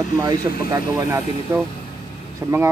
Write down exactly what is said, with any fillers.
at maayos ang pagkagawa natin ito. Sa mga